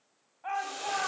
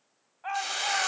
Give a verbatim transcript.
(no speech)